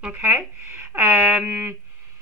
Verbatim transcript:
Okay. Um,